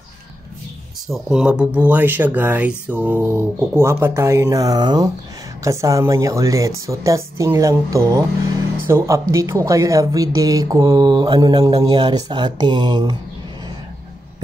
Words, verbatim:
So kung mabubuhay siya guys, so kukuha pa tayo ng kasama niya ulit. So testing lang to. So update ko kayo everyday kung ano nang nangyari sa ating